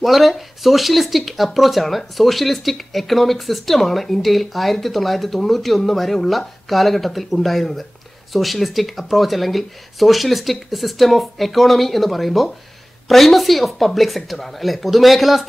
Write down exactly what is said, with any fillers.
വളരെ socialistic അപ്രോച്ചാണ്, socialistic economic സിസ്റ്റമാണ് ഇന്ത്യയിൽ ആയിരത്തി തൊള്ളായിരത്തി തൊണ്ണൂറ്റി ഒന്ന് വരെ ഉള്ള കാലഘട്ടത്തിൽ ഉണ്ടായിരുന്നത്. സോഷ്യലിസ്റ്റിക് അപ്രോച്ച് അല്ലെങ്കിൽ സോഷ്യലിസ്റ്റിക് സിസ്റ്റം ഓഫ് എക്കോണമി എന്ന് പറയുമ്പോൾ പ്രൈമസി ഓഫ് പബ്ലിക് സെക്ടർ ആണ് അല്ലെ. പൊതുമേഖലാ